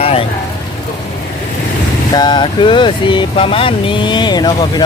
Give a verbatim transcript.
ก็คือสีประมาณนี้เนาะพ่อพี่น้อง